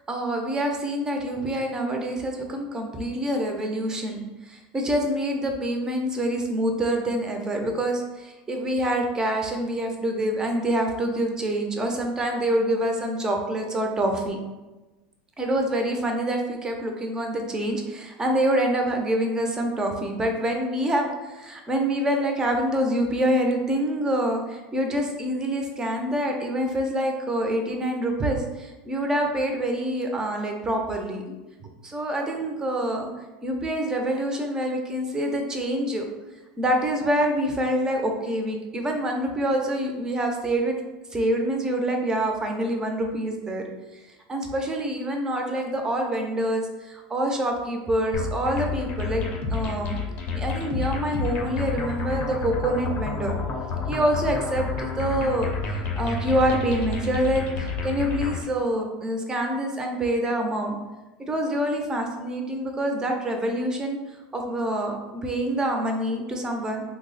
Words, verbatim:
Uh, we have seen that U P I nowadays has become completely a revolution, which has made the payments very smoother than ever. Because if we had cash and we have to give, and they have to give change, or sometimes they would give us some chocolates or toffee. It was very funny that we kept looking on the change, and they would end up giving us some toffee. But when we have when we were like having those U P I anything, uh, you just easily scan that. Even if it's like uh, eighty-nine rupees, we would have paid very uh, like properly. So I think uh, U P I is revolution, where we can say the change. That is where we felt like, okay, we even one rupee also you- we have saved it. Saved means we would like, yeah, finally one rupee is there. And especially even not like the all vendors, all shopkeepers, all the people like um, I think near my home only I remember the coconut vendor. He also accepts the uh, Q R payments. He was like, can you please uh, uh, scan this and pay the amount? It was really fascinating because that revolution of uh, paying the money to someone